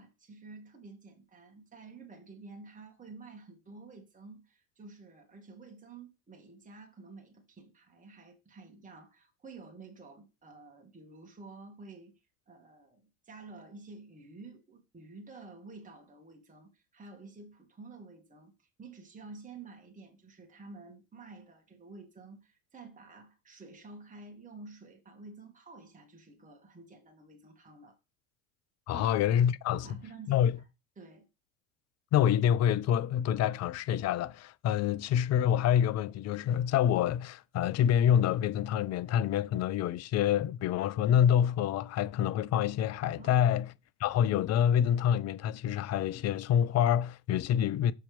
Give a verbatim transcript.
其实特别简单，在日本这边它会卖很多味增，就是而且味增每一家可能每一个品牌还不太一样，会有那种呃，比如说会呃加了一些鱼鱼的味道的味增，还有一些普通的味增。你只需要先买一点，就是他们卖的这个味增，再把水烧开，用水把味增泡一下，就是一个很简单的味增汤了。啊，原来是这样子。非常那我简单。对。那我一定会多多加尝试一下的。呃，其实我还有一个问题，就是在我呃这边用的味增汤里面，它里面可能有一些，比方说嫩豆腐，还可能会放一些海带，然后有的味增汤里面它其实还有一些葱花儿，有一些里味